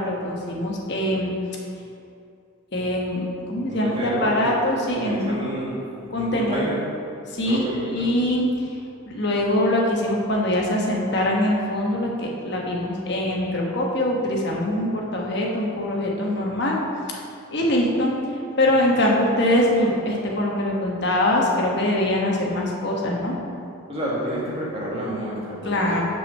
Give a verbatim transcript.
Lo conocimos en en, ¿cómo que se llama este Hotel, aparato? Sí, en en un un contenedor. container. Sí, Okey. y luego lo que hicimos cuando ya se asentaran en el fondo, lo que la vimos en el microscopio, utilizamos un portaobjetos, un cubreobjetos normal y listo. Pero en cambio ustedes, mm, este, por lo que me contabas, creo que debían hacer más cosas, ¿no? O sea, tú tienes que preparar la muestra porque Claro.